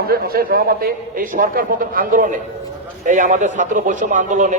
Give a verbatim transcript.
সহমতে এই সরকার পতন আন্দোলনে, এই আমাদের ছাত্র বৈষম্য আন্দোলনে